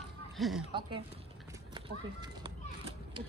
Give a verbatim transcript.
Oke. Oke.